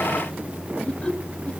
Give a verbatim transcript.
(no speech)